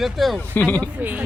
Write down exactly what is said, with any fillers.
Meteu?